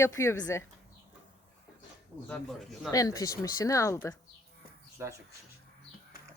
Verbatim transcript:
yapıyor bize. En pişmişini aldı. Daha çok pişmiş.